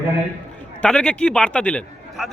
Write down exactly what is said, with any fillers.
তাদেরকে কি বার্তা দিলেন?